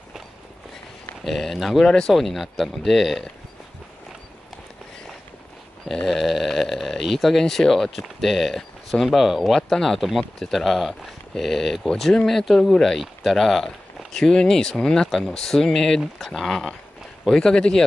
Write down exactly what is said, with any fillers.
えー、殴られそうになったので、えー、いい加減にしようって言ってその場は終わったなと思ってたら、えー、ごじゅうメートルぐらい行ったら急にその中の数名かな追いかけてきや